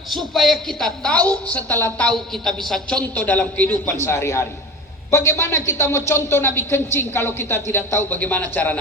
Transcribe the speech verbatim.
supaya kita tahu, setelah tahu kita bisa contoh dalam kehidupan sehari-hari. Bagaimana kita mau contoh Nabi kencing kalau kita tidak tahu bagaimana cara